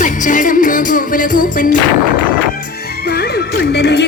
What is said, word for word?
వచ్చాడమ్మ గోపుల గోపన్న వాడు కొండను